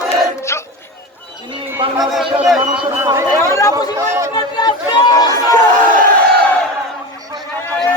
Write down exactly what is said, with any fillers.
বাংলাদেশের মানুষের